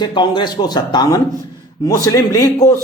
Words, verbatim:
कांग्रेस को सत्तावन, मुस्लिम लीग को